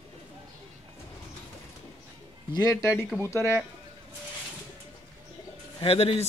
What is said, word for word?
ये टेडी कबूतर है, हैदर अली